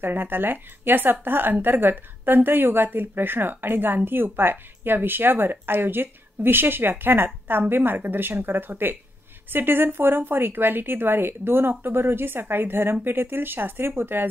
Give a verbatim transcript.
करण्यात आलाय। या सप्ताह अंतर्गत तंत्रयुगातील प्रश्न आणि गांधी उपाय या विषयावर आयोजित विशेष व्याख्यानात तांबे मार्गदर्शन करत होते। सिटीझन फोरम फॉर इक्वॅलिटी द्वारे दोन ऑक्टोबर रोजी सकाळी धरमपेठ येथील शास्त्री पुतळ्या